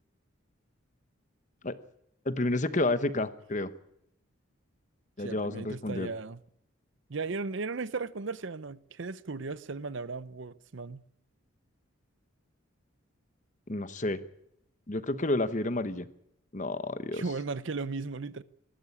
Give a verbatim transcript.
Eh, El primero se quedó A F K, creo. Ya Sí, el llevamos sin primerito está responder. ya. Ya, ya no, ya no necesita responder, ¿sí o no? ¿Qué descubrió Selman Abraham Waxman? No sé. Yo creo que lo de la fiebre amarilla. No, Igual Dios. marqué lo mismo, literal.